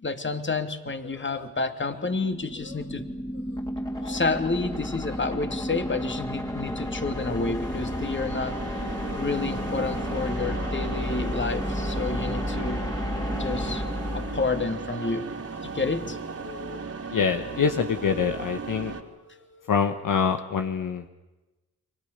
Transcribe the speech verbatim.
Like sometimes when you have a bad company, you just need to, sadly, this is a bad way to say, but you just need, need to throw them away because they are not really important for your daily life. So you need to just apart them from you. You get it? Yeah, yes, I do get it. I think from uh, when